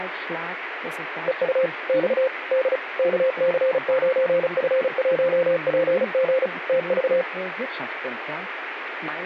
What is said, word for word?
Schlag, dass es da statt nicht geht. Und wenn man es der Bank ansieht, dass die Explodierungen Nebenkosten für die Wirtschaft sind. Ja? Meine